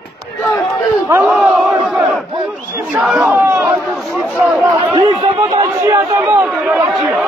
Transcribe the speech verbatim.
你怎么敢欺压咱们？